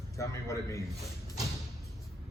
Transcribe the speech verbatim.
Tell me what it means.